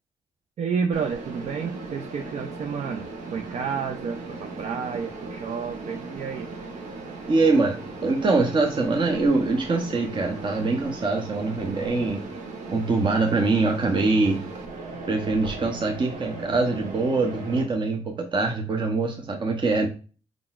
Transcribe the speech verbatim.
E aí, brother, tudo bem? Fez o que no final de semana? Foi em casa, foi pra praia, foi shopping, e aí? E aí, mano? Então, esse final de semana eu, eu descansei, cara. Tava bem cansado, a semana foi bem conturbada pra mim. Eu acabei preferindo descansar aqui, ficar em casa de boa, dormir também um pouco à tarde, depois do almoço, sabe como é que é?